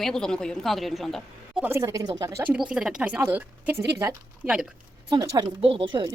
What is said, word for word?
Buzdolabına koyuyorum. Kaldırıyorum şu anda. Toplamda sekiz adet bezimiz olmuş arkadaşlar. Şimdi bu sekiz adetten bir tanesini aldık. Hepsini bir güzel yaydık. Sonra harcımızı bol bol şöyle